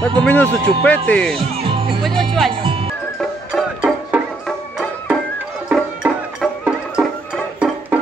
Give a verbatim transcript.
Está comiendo su chupete. Después de ocho años.